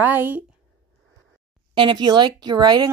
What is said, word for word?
right. And if you like your writing